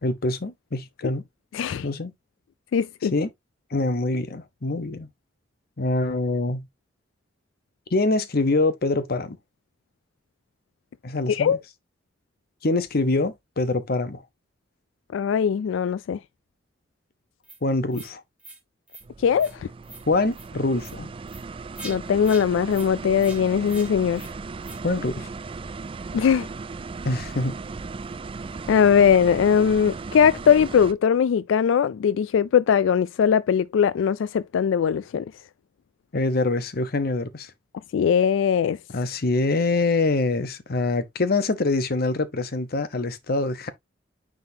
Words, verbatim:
el peso mexicano, no sé. Sí, sí. Sí, Eh, muy bien, muy bien. Ah, ¿quién escribió Pedro Páramo? Esa la ¿Qué? sabes. ¿Quién escribió Pedro Páramo? Ay, no, no sé. Juan Rulfo. ¿Quién? Juan Rulfo. No tengo la más remota idea de quién es ese señor. Juan Rulfo. A ver, em, ¿qué actor y productor mexicano dirigió y protagonizó la película No se aceptan devoluciones? Eh, Derbez, Eugenio Derbez. Así es. Así es. Ah, ¿qué danza tradicional representa al estado de Ja-